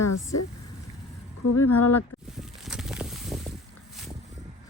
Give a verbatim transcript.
আছে, খুবই ভালো লাগতো।